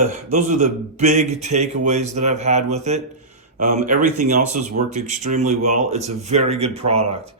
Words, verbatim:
Those are the big takeaways that I've had with it. Um, everything else has worked extremely well. It's a very good product.